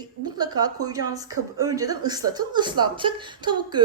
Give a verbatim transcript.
Mutlaka koyacağınız kabı önceden ıslatın. Islattık. Tavuk göğsü